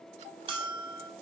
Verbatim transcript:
(no speech)